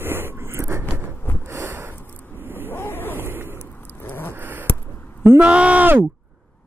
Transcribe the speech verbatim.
No!